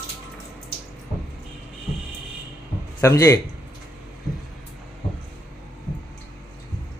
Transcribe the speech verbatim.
समझे?